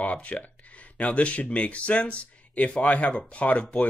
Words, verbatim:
object. Now this should make sense. If I have a pot of boiling